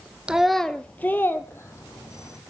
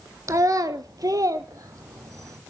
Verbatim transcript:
I want a pig.